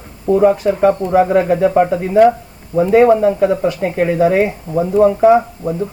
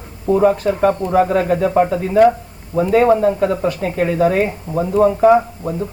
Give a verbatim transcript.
ಪೂರ್ವಾಕ್ಷರ ಪೂರ್ವಾಗ್ರಹ ಗದ್ಯ ಪಾಠದಿಂದ ಒಂದೇ ಒಂದು ಅಂಕದ ಪ್ರಶ್ನೆ ಕೇಳಿದ್ದಾರೆ. ಒಂದು ಅಂಕ ಒಂದು